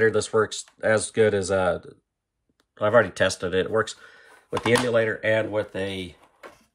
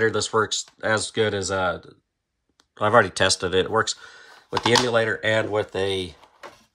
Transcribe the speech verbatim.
This works as good as, uh, I've already tested it. It works with the emulator and with a